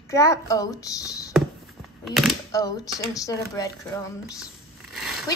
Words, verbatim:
grab oats. We use oats instead of breadcrumbs.